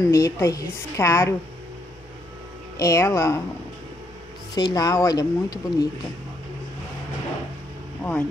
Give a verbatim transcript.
caneta e riscaram ela, sei lá, olha, muito bonita. Olha.